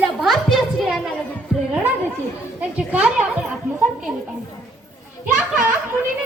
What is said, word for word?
त्या भारतीय स्त्रियांना प्रेरणा देतील त्यांचे कार्य आपण आत्मसात केले पाहिजे. या काळात मुलीने